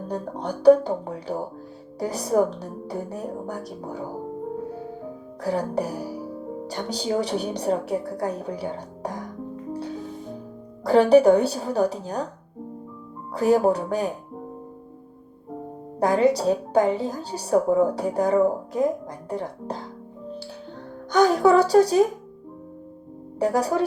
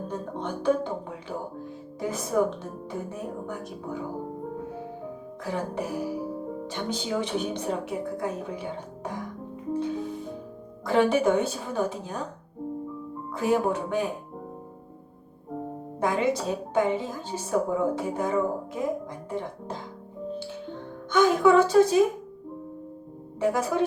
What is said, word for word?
는 어떤 동물도 늘 수 없는 눈의 음악이므로. 그런데 잠시 후 조심스럽게 그가 입을 열었다. 그런데 너희 집은 어디냐? 그의 물음에 나를 재빨리 현실 속으로 되돌아오게 만들었다. 아, 이걸 어쩌지? 내가 소리